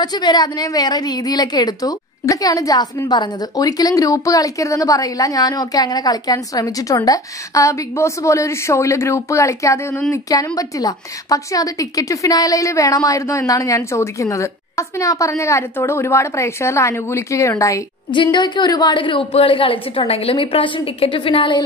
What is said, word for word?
കുറച്ചുപേര് അതിനെ വേറെ രീതിയിലൊക്കെ എടുത്തു. ഇതൊക്കെയാണ് ജാസ്മിൻ പറഞ്ഞത്. ഒരിക്കലും ഗ്രൂപ്പ് കളിക്കരുതെന്ന് പറയില്ല, ഞാനും ഒക്കെ അങ്ങനെ കളിക്കാൻ ശ്രമിച്ചിട്ടുണ്ട്. ബിഗ് ബോസ് പോലെ ഒരു ഷോയിൽ ഗ്രൂപ്പ് കളിക്കാതെ ഒന്നും നിൽക്കാനും പറ്റില്ല. പക്ഷെ അത് ടിക്കറ്റ് ഫിനാലയിൽ വേണമായിരുന്നോ എന്നാണ് ഞാൻ ചോദിക്കുന്നത്. ജാസ്മിൻ ആ പറഞ്ഞ കാര്യത്തോട് ഒരുപാട് പ്രേക്ഷകർ അനുകൂലിക്കുകയുണ്ടായി. ജിൻഡോയ്ക്ക് ഒരുപാട് ഗ്രൂപ്പുകൾ കളിച്ചിട്ടുണ്ടെങ്കിലും ഇപ്രാവശ്യം ടിക്കറ്റ് ഫിനാലയിൽ